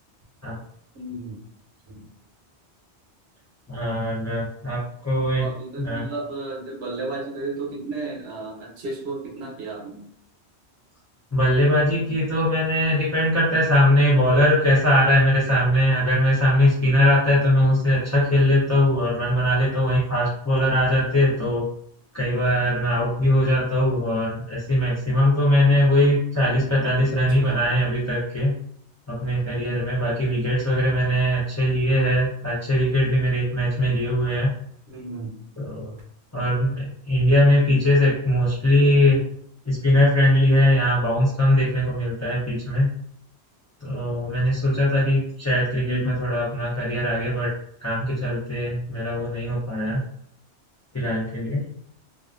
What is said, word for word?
And आपको और उस दिन अ, मतलब जब बल्लेबाजी करी तो कितने अ, अच्छे स्कोर कितना किया आपने? बल्लेबाजी की तो मैंने डिपेंड करता है सामने बॉलर कैसा आ रहा है मेरे सामने। अगर मेरे सामने स्पिनर आता है तो मैं उससे अच्छा खेल लेता हूँ और रन बना लेता हूँ। वहीं फास्ट बॉलर आ जाते हैं तो कई बार मैं आउट भी हो जाता हूँ। और ऐसे मैक्सिमम तो मैंने वही चालीस पैंतालीस रन ही अच्छा। बनाए हैं अभी तक के अपने करियर में। बाकी विकेट्स वगैरह मैंने अच्छे लिए हैं, अच्छे विकेट भी मेरे एक मैच में लिए हुए हैं। हम्म। तो और इंडिया में पिचेस एक मोस्टली स्पिनर फ्रेंडली है, यहाँ बाउंस कम देखने को मिलता है पिच में। तो मैंने सोचा था कि शायद क्रिकेट में थोड़ा अपना करियर आगे, बट काम के चलते मेरा वो नहीं हो पाया फिलहाल के लिए।